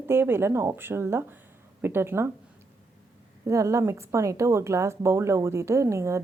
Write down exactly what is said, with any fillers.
தேவையில்லை, நான் ஆப்ஷனல் தான், விட்டுடலாம். இது நல்லா மிக்ஸ் பண்ணிவிட்டு ஒரு கிளாஸ் பவுலில் ஊற்றிட்டு நீங்கள்